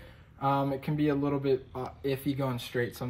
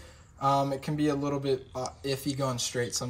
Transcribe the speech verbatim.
Um, it can be a little bit uh, iffy going straight sometimes.